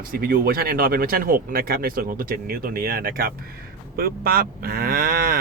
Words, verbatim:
ซี พี ยู เวอร์ชัน Android เป็นเวอร์ชันหกนะครับในส่วนของตัวเจ็ดนิ้วตัวนี้นะครับปึ๊บปั๊บอ่า